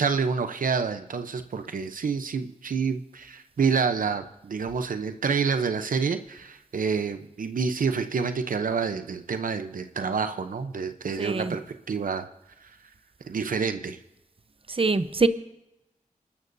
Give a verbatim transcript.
echarle una ojeada, entonces, porque sí, sí, sí vi la, la, digamos, el, el tráiler de la serie, eh, y vi sí efectivamente que hablaba de- del tema del, del trabajo, ¿no? De, de- de una Sí, perspectiva eh, diferente. sí, sí.